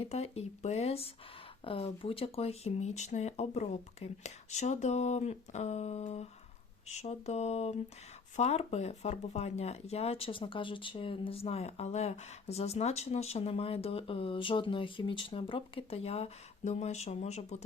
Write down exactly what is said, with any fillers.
і без будь-якої хімічної обробки. Щодо, щодо фарби, фарбування, я, чесно кажучи, не знаю, але зазначено, що немає до, жодної хімічної обробки, то я думаю, що може бути